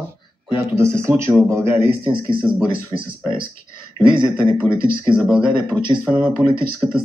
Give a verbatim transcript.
която да се случи в България истински с Борисов и с Пеевски. Визията ни политически за България е прочистване на политическата